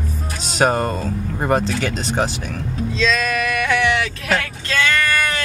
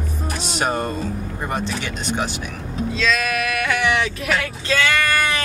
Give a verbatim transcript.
So, we're about to get disgusting. Yeah! Gang, gang!